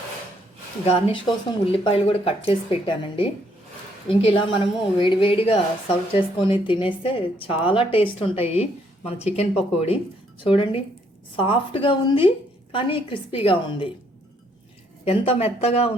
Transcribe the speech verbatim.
Garnish కోసం ఉల్లిపాయలు కూడా కట్ చేసి పెట్టానండి. ఇంక ఇలా మనము వేడివేడిగా సర్వ్ చేసుకొని తినేస్తే చాలా టేస్ట్ ఉంటాయి మన చికెన్ పకోడీ. చూడండి, సాఫ్ట్గా ఉంది కానీ క్రిస్పీగా ఉంది. ఎంత మెత్తగా